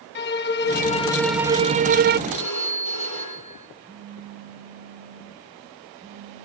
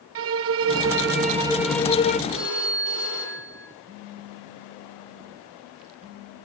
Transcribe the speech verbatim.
(no speech)